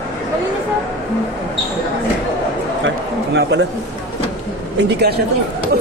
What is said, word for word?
Ay, nga pala. Hindi kasya to.